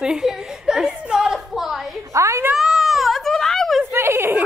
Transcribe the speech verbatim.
The, that is not a fly. I know! That's what I was saying!